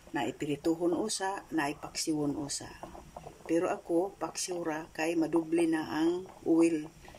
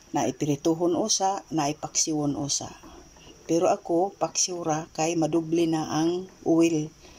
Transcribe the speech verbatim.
na ipirituhon usa, na ipaksiwon usa. Pero ako, paksiw ra kay madubli na ang oil.